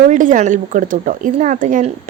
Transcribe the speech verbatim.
Old journal book എടുത്തു കേട്ടോ. ഇതിനകത്ത് ഞാൻ